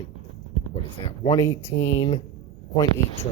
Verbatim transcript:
what is that, one eighteen point eight trillion.